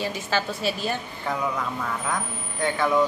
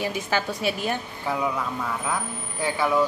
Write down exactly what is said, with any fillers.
yang di statusnya dia. Kalau lamaran, eh kalau